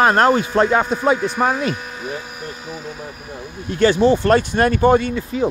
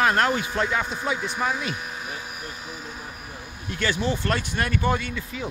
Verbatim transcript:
And now he's flight after flight, this man, isn't he? Yeah, first goal no man for now. He gets more flights than anybody in the field.